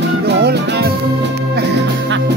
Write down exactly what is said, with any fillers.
The whole house.